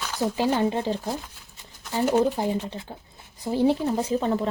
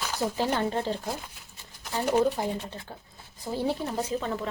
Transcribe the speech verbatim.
So ten hundred இருக்குது and ஒரு five hundred இருக்குது. ஸோ இன்றைக்கி நம்ம சேவ் பண்ண போகிற